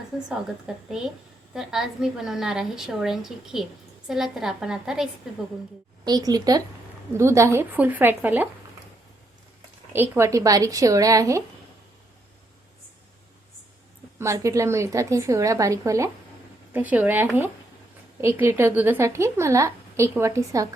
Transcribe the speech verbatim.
असं स्वागत करते। तर आज मी बनवणार आहे शेवळ्यांची खीर। चला तर आपण आता रेसिपी बघून घेऊ। एक लिटर दूध आहे फुल फॅट वाला, एक वाटी बारीक शेवळ्या आहे, मार्केटला मिळतात हे शेवळ्या बारीक वाल्या, त्या शेवळ्या आहे। एक लिटर दुधासाठी मला एक वाटी साखर